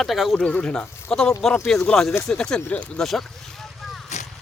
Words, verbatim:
টাকা উঠে উঠে না, কত বড় পেঁয়াজগুলো আছে দেখছেন দেখছেন দর্শক।